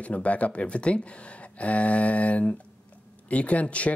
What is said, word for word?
you know back up everything, and you can check